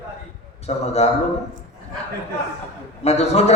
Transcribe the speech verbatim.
समझदार लोग। मैं तो सोच